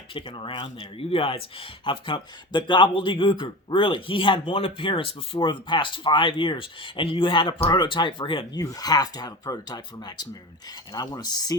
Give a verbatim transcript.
kicking around there. You guys have come. The gobbledygooker, really, he had one appearance before the past five years, and you had a prototype for him. You have to have a prototype for Max Moon, and I want to see